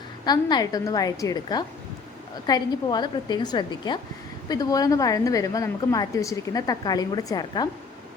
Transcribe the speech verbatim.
നന്നായിട്ടൊന്ന് വഴറ്റിയെടുക്കുക. കരിഞ്ഞു പോവാതെ പ്രത്യേകം ശ്രദ്ധിക്കുക. അപ്പോൾ ഇതുപോലെ ഒന്ന് വഴന്ന് വരുമ്പോൾ നമുക്ക് മാറ്റി വെച്ചിരിക്കുന്ന തക്കാളിയും കൂടെ ചേർക്കാം.